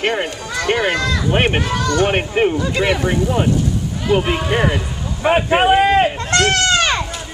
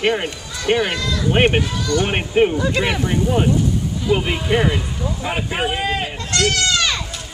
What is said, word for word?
Karen, Karen Lehman, one and two, transferring one will be Karen. Come on, Kelly!